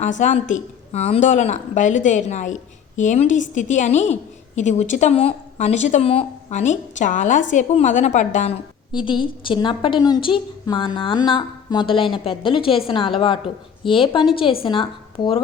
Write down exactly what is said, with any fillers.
అశాంతి, ఆందోళన బయలుదేరినాయి. ఏమిటి స్థితి అని, ఇది ఉచితమో అనుచితమో అని చాలాసేపు మదనపడ్డాను. ఇది చిన్నప్పటి నుంచి మా నాన్న మొదలైన పెద్దలు చేసిన అలవాటు. ఏ పని చేసినా పూర్వ